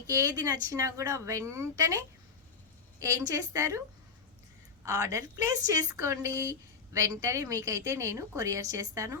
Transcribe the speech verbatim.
ఏది నచ్చినా కూడా వెంటనే ఏం చేస్తారు, ఆర్డర్ ప్లేస్ చేసుకోండి. వెంటనే మీకైతే నేను కొరియర్ చేస్తాను.